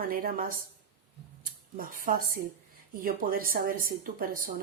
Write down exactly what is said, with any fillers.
manera más, más fácil y yo poder saber si tu persona